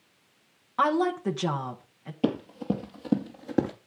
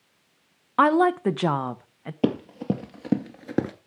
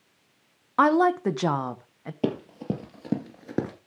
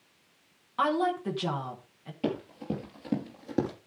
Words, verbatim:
I like the job.